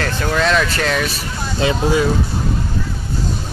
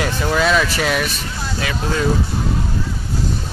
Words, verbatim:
Okay, so we're at our chairs. They're blue.